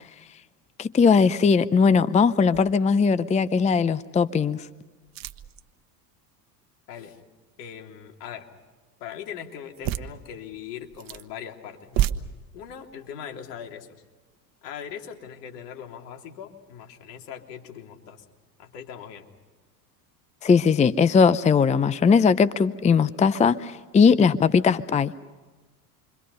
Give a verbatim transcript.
¿Qué te iba a decir? Bueno, vamos con la parte más divertida que es la de los toppings. Dale. Em, a ver, para mí tenés que, tenemos que dividir como en varias partes. Uno, el tema de los aderezos. Aderezos tenés que tener lo más básico, mayonesa, ketchup y mostaza. Hasta ahí estamos bien. Sí, sí, sí, eso seguro. Mayonesa, ketchup y mostaza y las papitas pie.